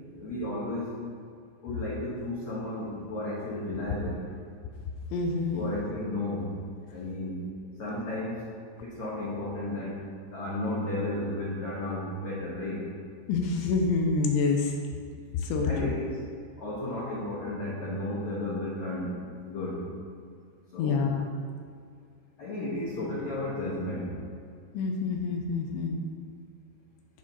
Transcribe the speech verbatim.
we always would like to choose someone who are actually reliable, who are actually known. I mean, sometimes it's not important that the unknown devil will turn out better, right? Yes, so And true. it is also not important that the known devil will turn good. So, Yeah. I mean, it is totally our judgment.